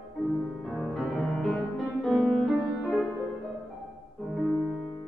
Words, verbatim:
(no speech)